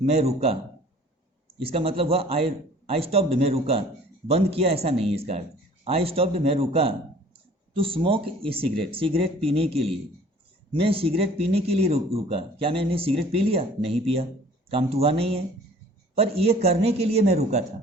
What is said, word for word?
मैं रुका, इसका मतलब हुआ आई आई स्टॉप्ड, मैं रुका, बंद किया ऐसा नहीं है इसका अर्थ। आई स्टॉप्ड, मैं रुका to smoke A cigarette, cigarette पीने के लिए। मैं सिगरेट पीने के लिए रुका, क्या मैंने सिगरेट पी लिया? नहीं पिया, काम तो हुआ नहीं है, पर ये करने के लिए मैं रुका था।